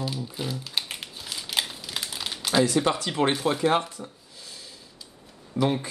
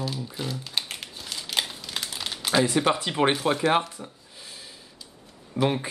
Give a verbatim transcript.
Donc, euh... allez, c'est parti pour les trois cartes. Donc